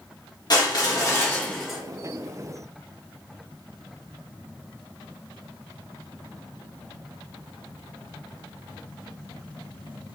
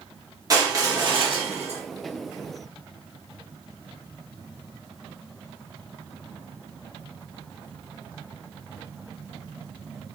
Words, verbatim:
(no speech)